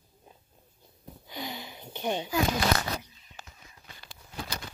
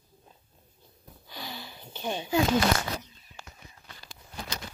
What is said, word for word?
Okay.